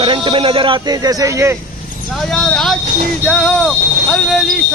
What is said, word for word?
Current में नजर आते हैं। जैसे ये राजा राज की जय हो।